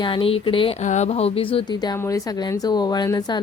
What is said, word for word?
आणि इकडे भाऊबीज होती त्यामुळे सगळ्यांचं ओवाळणं चालू